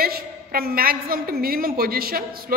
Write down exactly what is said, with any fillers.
from maximum to minimum position.